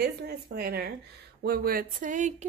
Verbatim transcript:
business planner where we're taking